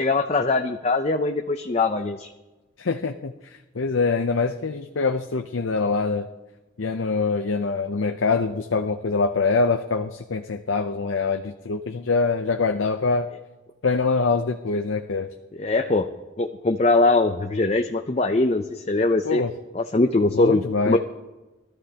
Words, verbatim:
chegava atrasado em casa e a mãe depois xingava a gente. Pois é, ainda mais que a gente pegava os troquinhos dela lá, né? ia, no, ia no, no mercado buscar alguma coisa lá pra ela, ficava uns cinquenta centavos, um real de troco, a gente já, já guardava pra, pra ir na Lan House depois, né, cara? É, pô, co- comprar lá um refrigerante, uma tubaína, não sei se você lembra assim. Pô, Nossa, muito gostoso. bom demais. Uma-